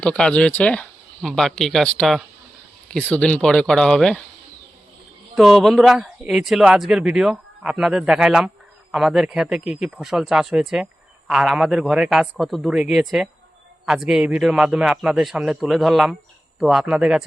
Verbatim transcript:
তো কাজ হয়েছে, বাকি কাজটা কিছুদিন পরে করা হবে। তো বন্ধুরা, এই ছিল আজকের ভিডিও। আপনাদের দেখাইলাম আমাদের ক্ষেতে কি কি ফসল চাষ হয়েছে আর আমাদের ঘরের কাজ কত দূর এগিয়েছে, আজকে এই ভিডিওর মাধ্যমে আপনাদের সামনে তুলে ধরলাম। তো আপনাদের কাছে